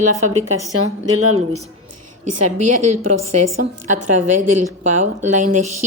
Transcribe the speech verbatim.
la fabricación de la luz y sabía el proceso a través del cual la energía